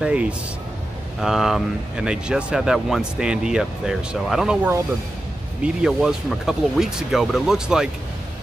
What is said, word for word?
space, um, and they just had that one standee up there. So I don't know where all the media was from a couple of weeks ago, but it looks like